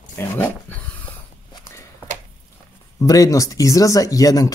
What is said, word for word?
Evo ga. Vrednost izraza jedan